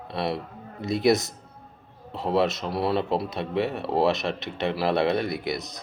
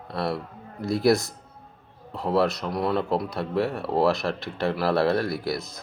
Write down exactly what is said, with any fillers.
leakage হবার সম্ভাবনা কম থাকবে, ওয়াশার ঠিকঠাক না লাগালে লিকেজ